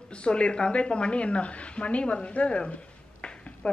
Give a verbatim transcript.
சொல்லியிருக்காங்க. இப்போ மணி என்ன, மணி வந்து